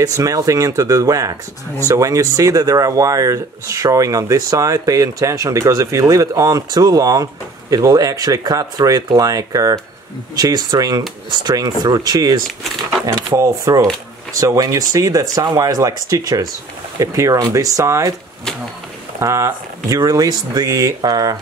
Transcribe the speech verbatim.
It's melting into the wax. So when you see that there are wires showing on this side, pay attention, because if you leave it on too long, it will actually cut through it like a cheese string string through cheese and fall through. So when you see that some wires like stitches appear on this side, uh, you release the uh,